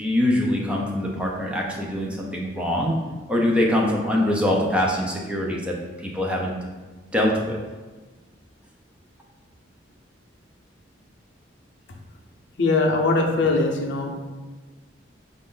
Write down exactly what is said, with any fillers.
usually come from the partner actually doing something wrong, or do they come from unresolved past insecurities that people haven't dealt with? Here, what I feel is, you know,